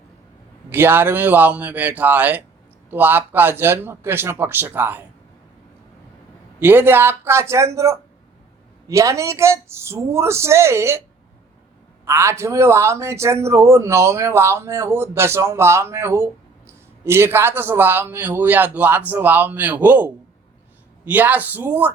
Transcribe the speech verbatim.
ग्यारहवें भाव में बैठा है तो आपका जन्म कृष्ण पक्ष का है। यदि आपका चंद्र यानी कि सूर्य से आठवें भाव में चंद्र हो, नौवें भाव में हो, दसवें भाव में हो, एकादश भाव में हो या द्वादश भाव में हो, या सूर्य